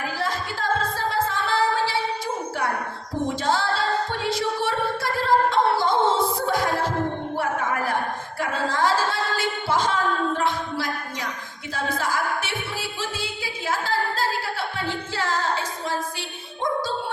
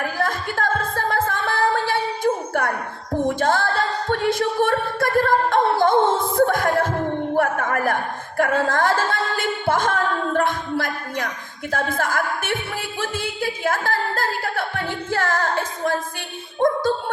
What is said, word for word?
Marilah kita bersama-sama menyanjungkan puja dan puji syukur kehadirat Allah Subhanahu wa Ta'ala, karena dengan limpahan rahmatnya kita bisa aktif mengikuti kegiatan dari kakak panitia S satu C untuk